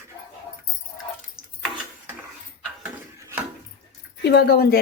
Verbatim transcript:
ಇವಾಗ ಒಂದು